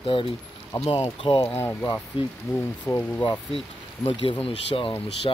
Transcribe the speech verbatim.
thirty. I'm gonna call on um, Rafiq, moving forward with Rafiq. I'm gonna give him a, sh um, a shot.